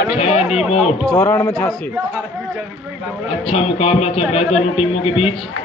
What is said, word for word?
चौरानवे छियासी। अच्छा मुकाबला चल रहा है दोनों टीमों के बीच।